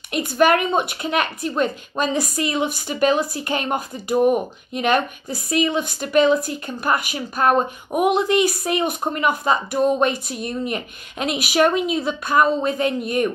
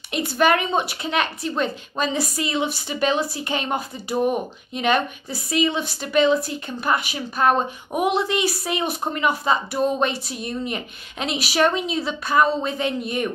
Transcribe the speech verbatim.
It's very much connected with when the seal of stability came off the door, you know, the seal of stability, compassion, power, all of these seals coming off that doorway to union. And it's showing you the power within you.